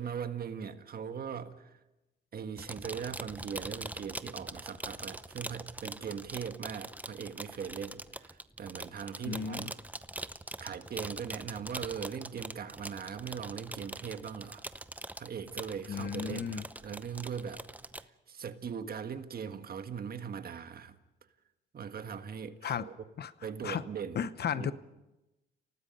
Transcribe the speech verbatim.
มาวันหนึ่งเนี่ยเขาก็ไอเชงเกอร์ฟอนเทียเนี่ยเป็นเกมที่ออกมาสักพักแล้วซึ่งเป็นเกมเทพมากพระเอกไม่เคยเล่นแต่เหมือนทางที่ร้านขายเกมก็แนะนำว่าเออเล่นเกมกากมานานแล้วไม่ลองเล่นเกมเทพบ้างเหรอพระเอกก็เลยเข้าไปเล่นแล้วเรื่องด้วยแบบสกิลการเล่นเกมของเขาที่มันไม่ธรรมดาครับมันก็ทำให้ผ่านไปโดดเด่นผ่านทุก